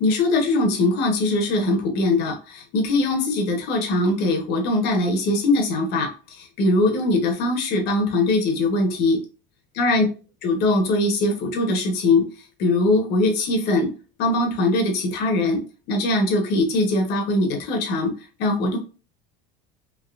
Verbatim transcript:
你说的这种情况其实是很普遍的，你可以用自己的特长给活动带来一些新的想法，比如用你的方式帮团队解决问题。当然，主动做一些辅助的事情，比如活跃气氛，帮帮团队的其他人，那这样就可以借鉴发挥你的特长，让活动